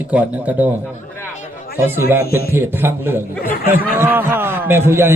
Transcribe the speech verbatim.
ก่อนนั้นก็ดอเขาสิว่าเป็นเพจทางเรื่องแม่ผู้ใหญ่